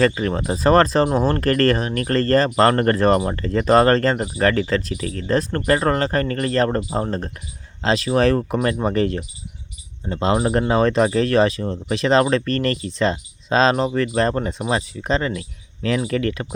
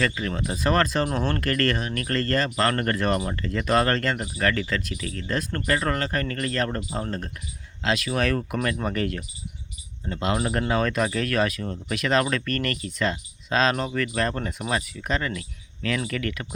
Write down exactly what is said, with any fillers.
ફેક્ટરીમાં તો સવાર સવારનું હોન કેડી નીકળી ગયા ભાવનગર જવા માટે. જે તો આગળ ગયા તો ગાડી તરછી થઈ ગઈ. દસનું પેટ્રોલ નખાવી નીકળી ગયા આપણે ભાવનગર. આ શું આવ્યું કમેન્ટમાં કહેજો, અને ભાવનગરના હોય તો આ કહેજો આ શું હતું. પછી તો આપણે પી નાખી ચા. ચા ન પીવી ભાઈ આપણને સમાજ સ્વીકારે નહીં. મેન કેડી ઠપકા